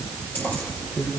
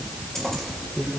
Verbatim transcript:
(no speech)